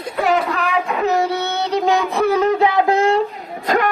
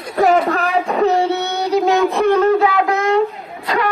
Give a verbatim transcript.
প্রভাত ফেরির মিছিল যাবে।